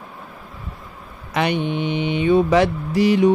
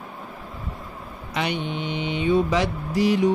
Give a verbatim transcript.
أن يبدلوا